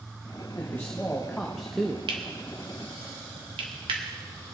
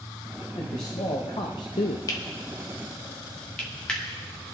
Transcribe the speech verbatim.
Might be small cups too.